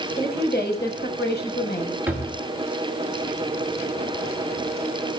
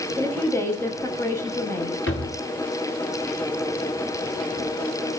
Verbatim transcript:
In a few days their preparations were made.